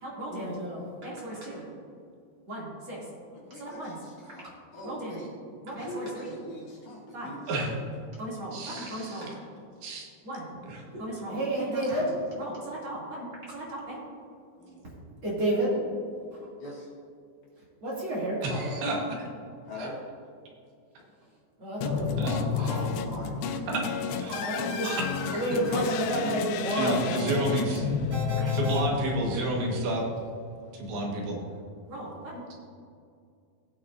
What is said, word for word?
Help roll damage. X scores two. One, six. Select ones. Roll damage. X scores three. Five. Bonus roll. Button. Bonus roll. One. Bonus roll. Hey, David. Roll. Select all. Button. Select all. Bang. Hey, David. Yes. What's your hair color? Oh, that's To blonde people, zero mixed up. To blonde people.